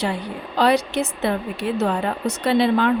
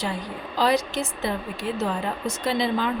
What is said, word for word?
चाहिए और किस द्रव्य के द्वारा उसका निर्माण